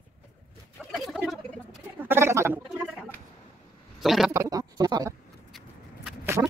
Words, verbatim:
So,